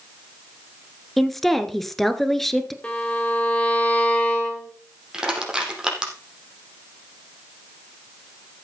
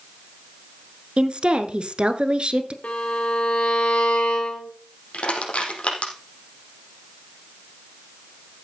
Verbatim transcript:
Instead, he stealthily shifted...